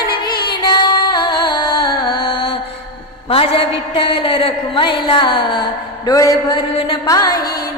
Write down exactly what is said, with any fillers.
माझ्या विठ्ठल रखुमाईला डोळे भरून पाहिन।